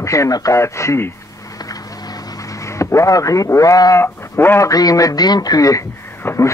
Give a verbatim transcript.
كان قاتسي واقي و واقي مدين تويه